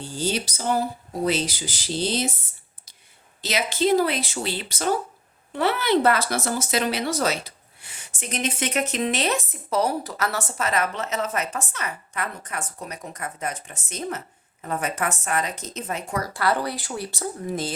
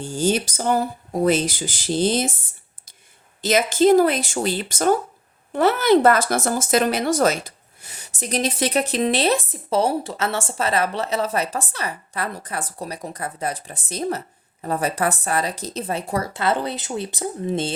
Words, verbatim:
Y, o eixo X, e aqui no eixo Y, lá embaixo, nós vamos ter o menos oito. Significa que nesse ponto, a nossa parábola, ela vai passar, tá? No caso, como é concavidade para cima, ela vai passar aqui e vai cortar o eixo Y nesse